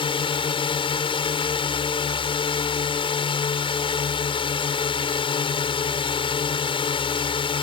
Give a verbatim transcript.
(no speech)